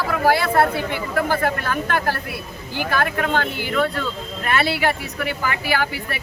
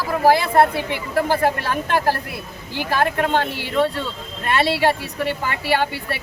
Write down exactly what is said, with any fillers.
వైఎస్ఆర్సీపీ కుటుంబ సభ్యులంతా కలిసి ఈ కార్యక్రమాన్ని ఈరోజు ర్యాలీగా తీసుకుని పార్టీ ఆఫీస్ దగ్గర